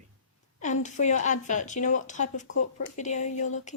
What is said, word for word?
And for your advert, do you know what type of corporate video you're looking